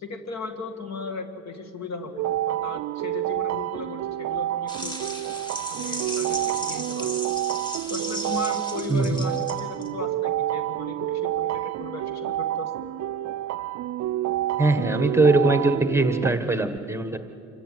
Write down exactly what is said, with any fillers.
সেক্ষেত্রে হয়তো তোমার একটু বেশি সুবিধা হবে, বা তার সে যে জীবনে ভুলগুলো করেছে সেগুলো তুমি একটু তুমি তার কাছ থেকে শিখে নিতে পারবে। তো আসলে তোমার পরিবারে বা আশেপাশে এরকম কেউ আছে নাকি যে তোমার এই কৃষি রিলেটেড কোনো ব্যবসার সাথে জড়িত আছে? হ্যাঁ হ্যাঁ, আমি তো এরকম একজন থেকে ইন্সপায়ার্ড হইলাম, যেমন